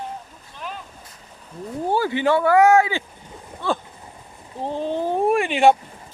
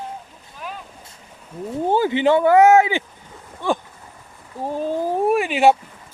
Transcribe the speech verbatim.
โอ้ยพี่น้องเอ้ยดิโอ้ยนี่ครับ